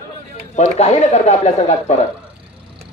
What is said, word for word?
पण काही न करता आपल्या संघात परत